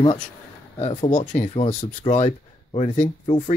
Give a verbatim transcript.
much uh, for watching. If you want to subscribe or anything, feel free.